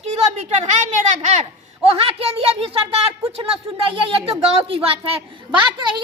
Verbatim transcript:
Kilometre है मेरा घर, वहाँ के लिए भी सरकार कुछ न सुन रही है। ये तो गाँव की बात है। बात रही